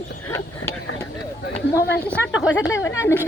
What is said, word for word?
Mobile से shot हो जाता है ना।